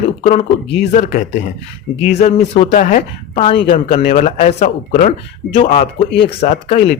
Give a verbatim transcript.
उपकरण को गीजर कहते हैं। गीजर मीन्स होता है पानी गर्म करने वाला ऐसा उपकरण जो आपको एक साथ कई लीटर